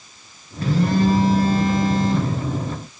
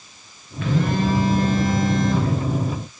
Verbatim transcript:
(no speech)